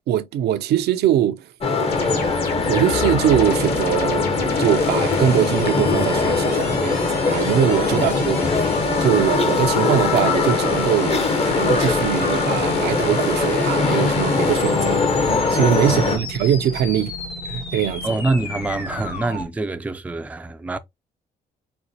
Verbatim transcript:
我我其实就我就是就选择就把更多精力都放在学习上面，因为我知道这个就我的情况的话，也就只能够不继续啊埋头苦学，没有什么别的选择，所以没什么条件去叛逆这个样子。哦，那你还蛮蛮，那你这个就是蛮